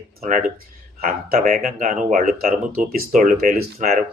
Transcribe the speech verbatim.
ఉన్నాడు. అంత వేగంగానూ వాళ్ళు తరుముతూ పిస్తోళ్లు పేలుస్తున్నారు.